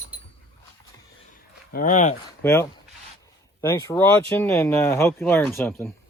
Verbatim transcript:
All right, well, thanks for watching, and I uh, hope you learned something.